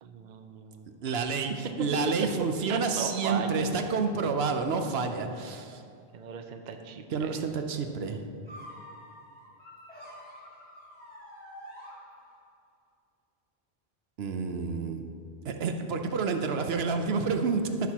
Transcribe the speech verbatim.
La ley, la ley funciona siempre, está comprobado, no falla. Que non ostenta Chipre. Que non ostenta Chipre. Mm. ¿Por qué por una interrogación en la última pregunta?